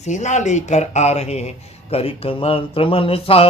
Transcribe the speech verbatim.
सेना लेकर आ रहे हैं। करिक मंत्र मनसा